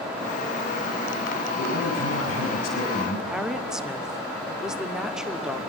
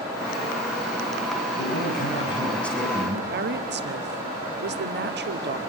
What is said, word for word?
Alex Smith is the natural dog.